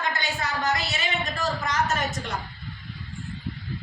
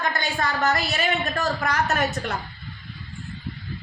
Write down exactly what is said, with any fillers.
கட்டளை சார்பாக இறைவன் கிட்ட ஒரு பிரார்த்தனை வச்சுக்கலாம்.